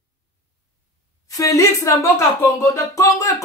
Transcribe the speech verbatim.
Félix Ramboka Congo, the Congo